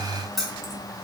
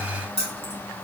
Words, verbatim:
(no speech)